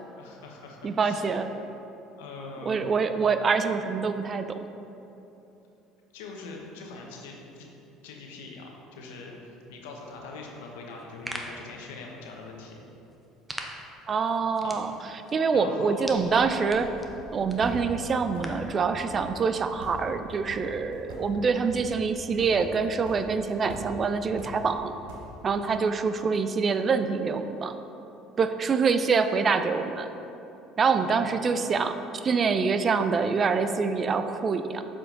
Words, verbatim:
你放心，我呃，我我，而且我什么都不太懂。就是就好像之前 G GPT 一样，就是你告诉他他为什么能回答，你就可以用之前训练过这样的问题。哦，因为我我记得我们当时我们当时那个项目呢，主要是想做小孩儿，就是我们对他们进行了一系列跟社会跟情感相关的这个采访，然后他就输出了一系列的问题给我们嘛，不是输出了一系列回答给我们，然后我们当时就想训练一个这样的，有点类似于医疗库一样。